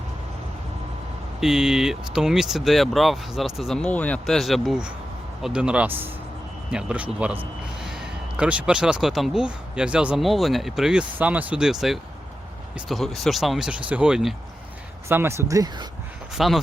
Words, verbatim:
І в тому місці, де я брав зараз це замовлення, теж я був один раз. Ні, брешу, два рази. Коротше, перший раз, коли я там був, я взяв замовлення і привіз саме сюди, в цей, із того, із того ж самого місця, що сьогодні. Саме сюди, саме